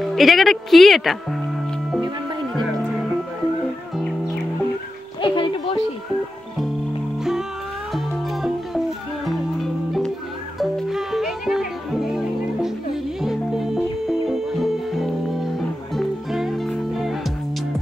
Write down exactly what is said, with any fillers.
এই জায়গাটা কি এটা? বিমান বাহিনী এখানে একটু বসি।